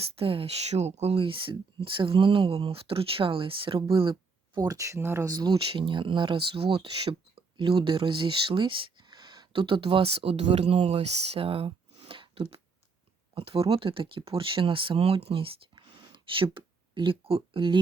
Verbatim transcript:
те, що колись це в минулому втручались, робили порчі на розлучення, на розвод, щоб люди розійшлись. Тут від вас одвернулося, тут отвороти такі, порчі на самотність, щоб ліку...